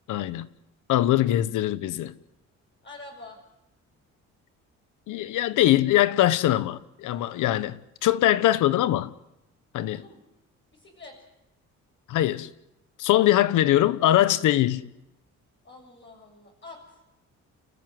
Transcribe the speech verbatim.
Aynen. Alır gezdirir bizi. Araba. Y- Ya değil, yaklaştın ama. Ama yani çok da yaklaşmadın ama hani Bisiklet. hayır. Son bir hak veriyorum. Araç değil. Allah Allah. At.